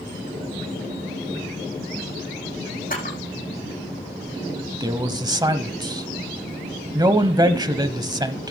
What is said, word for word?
There was a silence. No one ventured a dissent.